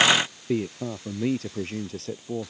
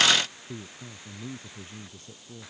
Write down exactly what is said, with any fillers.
Be it far from me to presume to set forth